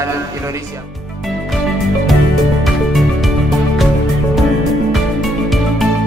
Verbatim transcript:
Indonesia.